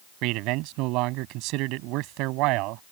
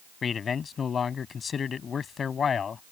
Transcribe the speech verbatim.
Great events no longer considered it worth their while